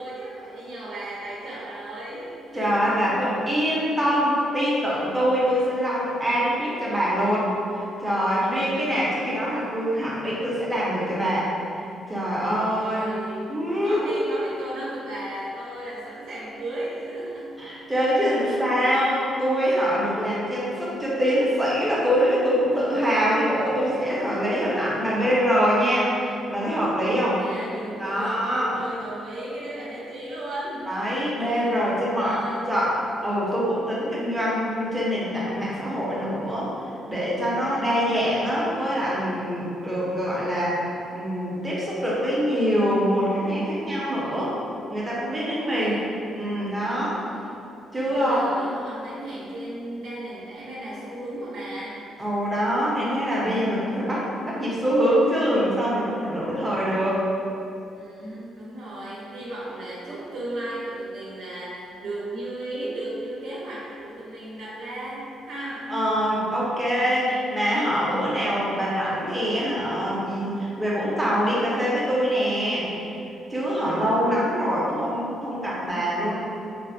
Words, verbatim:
Trời ơi, bạn mình yên tâm, tin tưởng tôi, tôi sẽ làm edit cho bà luôn. Trời ơi, riêng cái nào chứ cái đó là tôi khẳng định tôi sẽ làm được cho bà. Trời ơi. Chơi chứ sao, tôi họ được làm chăm sóc cho tiến sĩ là tôi tôi cũng tự hào, nhưng mà tôi sẽ họ lấy hình ảnh bằng bê rờ nha. Bà thấy hợp lý không? Đó. Đấy, bê rờ trên mọi chọn. Ừ, tôi cũng tính kinh doanh trên nền tảng mạng xã hội nữa để cho nó đa dạng đó, với lại được gọi là tiếp xúc được với nhiều nguồn khách hàng khác nhau nữa, người ta cũng biết đến mình. Ừ, đó. Chưa ồ đó, nên thế là bây giờ mình phải bắt bắt nhịp xu hướng chứ, sao mình không đổi thời được. Ừm, đúng rồi, hy vọng là chúc tương lai của tụi mình là được như ý, được như kế hoạch của tụi mình đặt ra ha. Ờ, ok, mà họ bữa nào bà rảnh thì họ về Vũng Tàu đi cà phê với tôi nè, chứ họ lâu lắm rồi cũng không không gặp bà luôn.